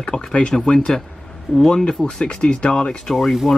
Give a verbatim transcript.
Occupation of Winter, wonderful sixties Dalek story, one